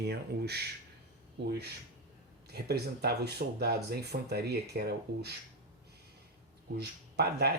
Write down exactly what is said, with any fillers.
os, os representavam os soldados, a infantaria, que eram os, os Padats,